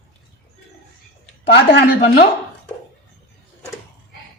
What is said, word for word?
பார்த்து ஹேண்டில் பண்ணும்.